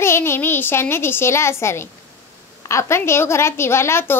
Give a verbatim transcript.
ते नेहमी ईशान्य दिशेला असावे. आपण देवघरात दिवा लावतो